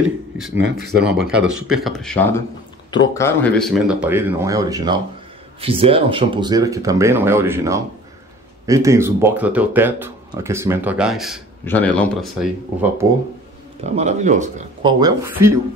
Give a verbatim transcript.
né? Fizeram uma bancada super caprichada, trocaram o revestimento da parede, não é original, fizeram a champuzeira, que também não é original. Itens, o box até o teto, aquecimento a gás, janelão para sair o vapor. Tá maravilhoso, cara. Qual é o fio